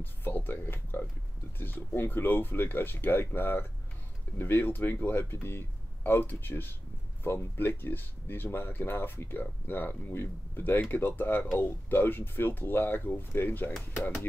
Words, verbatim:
Het valt erg uit. Het is ongelooflijk als je kijkt naar... In de Wereldwinkel heb je die autootjes van blikjes die ze maken in Afrika. Nou, dan moet je bedenken dat daar al duizend filterlagen overheen zijn gegaan. Hier